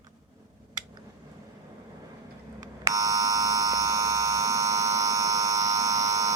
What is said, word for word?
(no speech)